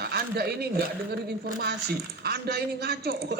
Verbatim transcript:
Anda ini nggak dengerin informasi, Anda ini ngaco.